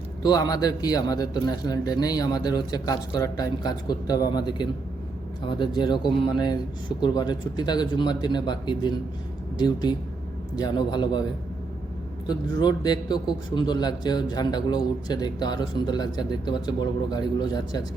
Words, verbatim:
তো আমাদের কি, আমাদের তো ন্যাশনাল ডে নেই, আমাদের হচ্ছে কাজ করার টাইম, কাজ করতে হবে আমাদেরকে। আমাদের যেরকম মানে শুক্রবারে ছুটি থাকে, জুম্মার দিনে বাকি দিন ডিউটি, জানো ভালোভাবে। তো রোড দেখতেও খুব সুন্দর লাগছে, ঝান্ডাগুলো উঠছে দেখতে আরও সুন্দর লাগছে। আর দেখতে পাচ্ছ বড় বড় গাড়িগুলো যাচ্ছে আজকে।